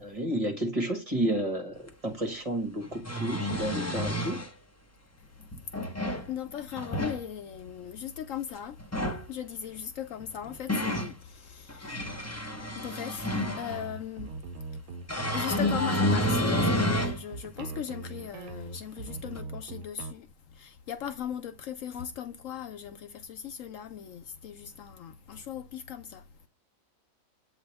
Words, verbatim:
Oui, il y a quelque chose qui, heu, t'impressionne beaucoup plus dans littérature? Non, pas vraiment, mais juste comme ça. Je disais juste comme ça, en fait. En fait, euh, juste comme un remarque, je, je pense que j'aimerais euh, j'aimerais juste me pencher dessus. Il n'y a pas vraiment de préférence comme quoi euh, j'aimerais faire ceci, cela, mais c'était juste un, un choix au pif comme ça.